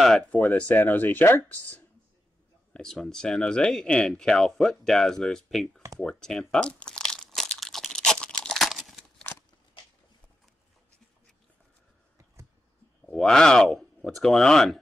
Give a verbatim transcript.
for the San Jose Sharks. Nice one, San Jose. And Cal Foote, Dazzlers pink for Tampa. Wow, what's going on?